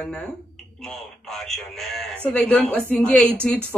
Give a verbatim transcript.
So they don't was engaged it for